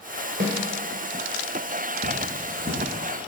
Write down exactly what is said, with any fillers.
(no speech)